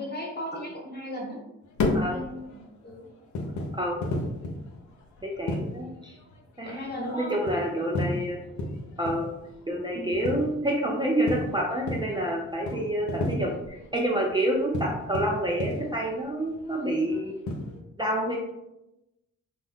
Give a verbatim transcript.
Mình thấy con chi nhánh quận hai gần đó. Ờ Ờ Để tiện Quận hai gần. Nói chung là đường này Ờ Đường này kiểu thấy không thấy cho nó mặt á, cho nên là phải đi tập thể dục. Ê, nhưng mà kiểu lúc tập cầu lông này cái tay nó nó bị đau đi.